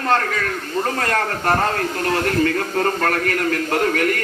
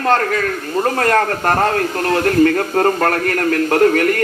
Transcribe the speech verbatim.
முழுமையாக தராவை தொழுவதில் மிக பெரும் பலகீனம் என்பது வெளியே